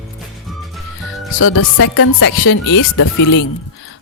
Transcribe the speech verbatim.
So the second section is the filling.